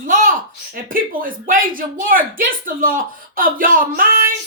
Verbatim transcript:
law, and people is waging war against the law of y'all minds